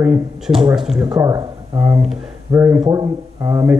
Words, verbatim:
to the rest of your car. Um, very important. Uh, make